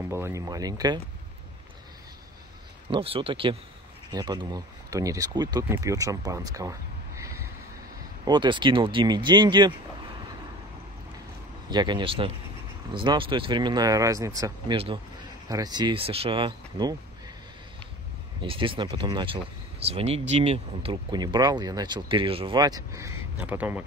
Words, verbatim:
была не маленькая. Но все-таки я подумал, кто не рискует, тот не пьет шампанского. Вот я скинул Диме деньги. Я, конечно, знал, что есть временная разница между Россией и США. Ну, естественно, потом начал звонить Диме. Он трубку не брал. Я начал переживать. А потом